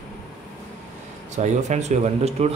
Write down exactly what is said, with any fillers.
So I hope friends you have understood